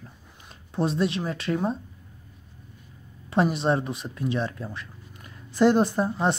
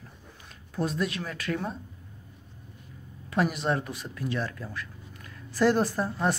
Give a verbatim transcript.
پانزده جیومتری ما پنج هزار دو سد پنجاه روپیه میشه. صحیح دوستان.